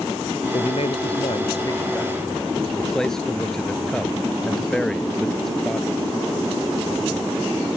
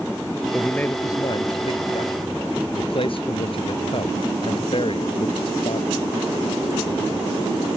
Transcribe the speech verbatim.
But he made up his mind to look at that. He placed the book in a cup and buried it with its body.